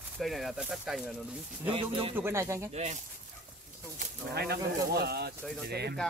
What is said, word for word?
Cây này là ta cắt cành là nó đúng. Đúng đúng đúng chụp cái này cho anh nhé. Hai năm cây nó sẽ cao.